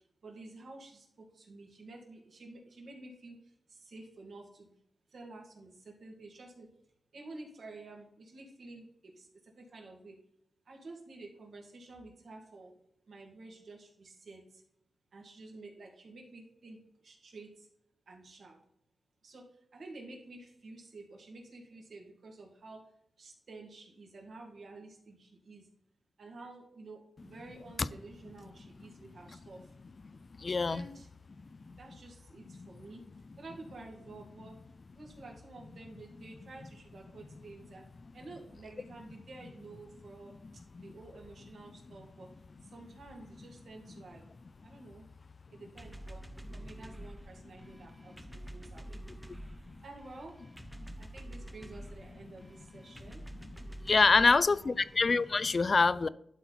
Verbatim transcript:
But it's how she spoke to me. She made me she ma- she made me feel safe enough to tell her some certain things. Trust me, even if I am literally feeling a, s- a certain kind of way, I just need a conversation with her for my brain to just reset, and she just make like she make me think straight and sharp. So I think they make me feel safe, or she makes me feel safe because of how stern she is and how realistic she is, and how you know very undelusional she is with her stuff. Yeah. And that's just it for me. Other people are involved, but I just feel like some of them they, they try to sugarcoat things. And I know like they can be there, you know, for the whole emotional stuff, but sometimes they just tend to like I don't know. It depends, but for me, that's one person I know that helps me feel happy. And well, I think this brings us to the end of this session. Yeah, and I also feel like everyone should have like